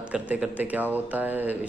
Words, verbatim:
करते करते क्या होता है,